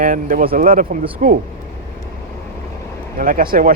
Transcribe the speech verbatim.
and there was a letter from the school. And like I said, while